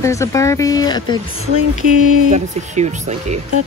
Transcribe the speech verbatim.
There's a Barbie, a big Slinky. That is a huge Slinky. That's